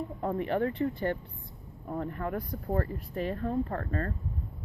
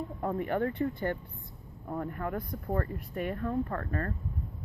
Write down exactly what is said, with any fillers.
on the other two tips on how to support your stay-at-home partner.